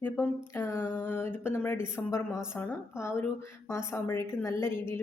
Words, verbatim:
ഇതിപ്പം ഇതിപ്പം നമ്മുടെ ഡിസംബർ മാസമാണ്. ആ ഒരു മാസമാകുമ്പോഴേക്കും നല്ല രീതിയിൽ